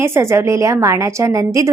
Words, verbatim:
सजवलेल्या मानाच्या नंदी